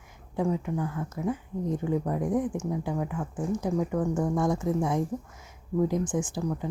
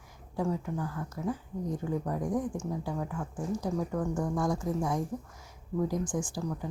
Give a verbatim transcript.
ಟೊಮೆಟೊನ ಹಾಕೋಣ. ಈರುಳ್ಳಿ ಬಾಡಿದೆ, ಇದಕ್ಕೆ ನಾನು ಟೊಮೆಟೊ ಹಾಕ್ತಾಯಿದ್ದೀನಿ. ಟೊಮೆಟೊ ಒಂದು ನಾಲ್ಕರಿಂದ ಐದು ಮೀಡಿಯಮ್ ಸೈಜ್ ಟೊಮೆಟೊನ